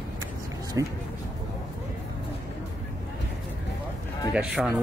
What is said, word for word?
Excuse me. We got Sean